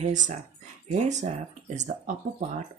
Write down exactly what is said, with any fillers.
Pesach. Pesach is the upper part